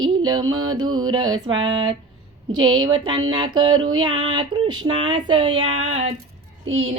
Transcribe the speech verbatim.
येईल मधुर स्वाद. जेवताना करूया कृष्णास याद. तीन